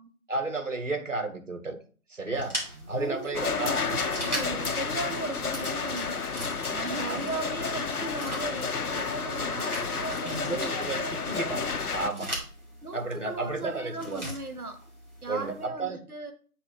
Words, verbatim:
அது நம்மளை இயக்க ஆரம்பித்து விட்டது. சரியா? அது நம்மளை நிச்சயமா. இப்போ எல்லாரும் ஒரு பொருள் வாங்குறாங்க. நம்ம அருகாமையில வச்சு வாங்குறத பக்கத்துல இருக்கிறவங்க சிக்கி சிக்கிட்டாங்க. ஆமா. நூத்துக்கு அப்படித்தான் நூறு அப்படித்தான் சதவீதம் நினைச்சுக்குவாங்க. உண்மைதான். ஒண்ணு. யாருமே அப்ப வந்துட்டு